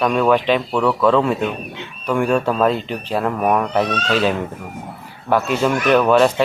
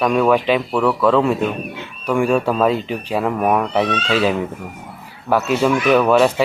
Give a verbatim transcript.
તમે watch time પૂરો કરો મિત્રો તો મિત્રો તમારી યુટ્યુબ ચેનલ મોનેટાઇઝેશન થઈ જાય મિત્રો. બાકી જો મિત્રો વરસ